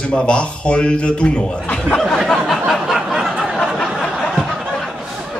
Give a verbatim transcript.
sind wir Wacholder Donau.